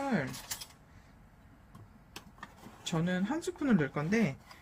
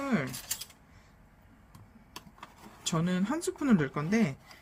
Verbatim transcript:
저는 한 스푼을 넣을 건데